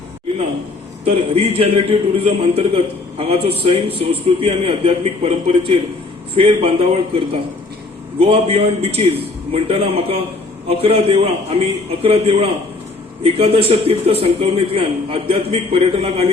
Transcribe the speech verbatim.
तर regenerative tourism अंतर्गत हांगाचो सैम संस्कृती आनी आध्यात्मीक परंपरेचेर फेर बांदावळ करता. गोवा बियॉन्ड बिचीज म्हणटना म्हाका अकरा देवळां आमी अकरा देवळां एकादश तीर्थ संकल्पनेंतल्यान आध्यात्मीक पर्यटनाक आनी